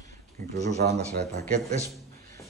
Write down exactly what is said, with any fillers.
Incluso usaven de ser aquest és